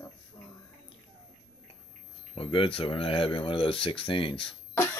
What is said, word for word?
So far. Well, good. So we're not having one of those sixteens.